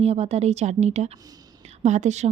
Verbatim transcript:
ধনিয়া পাতার এই চাটনিটা ভাতের সঙ্গে